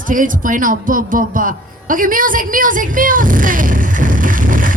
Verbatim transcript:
stage పైన అబ్బా అబ్బా అబ్బా ఓకే మ్యూజిక్ మ్యూజిక్ మ్యూజిక్